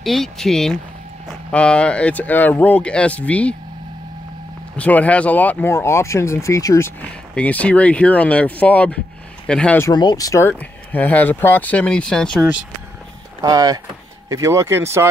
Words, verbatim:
eighteen, uh, it's a Rogue S V. So it has a lot more options and features. You can see right here on the fob, it has remote start. It has a proximity sensors. Uh, if you look inside,